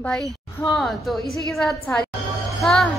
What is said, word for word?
भाई। हाँ तो इसी के साथ सारी हाँ